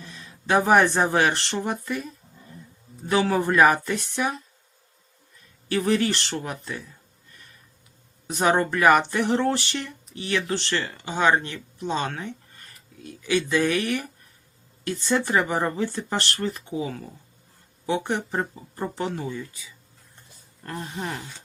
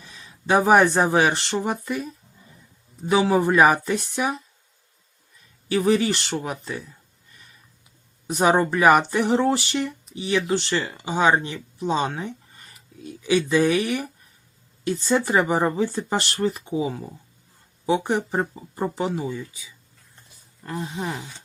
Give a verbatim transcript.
Давай завершувати, домовлятися і вирішувати. Заробляти гроші. Є дуже гарні плани, ідеї. І це треба робити по-швидкому, поки пропонують. Ага.